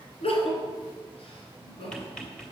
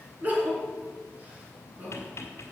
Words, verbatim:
No.